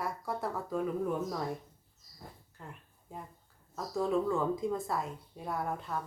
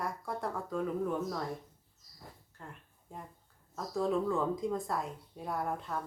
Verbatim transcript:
ก็ต้องเอาตัวหลวมๆหน่อยค่ะอยากเอาตัวหลวมๆที่มาใส่เวลาเราทำ